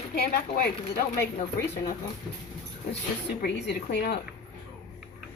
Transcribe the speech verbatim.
the pan back away because it don't make no grease or nothing. It's just super easy to clean up.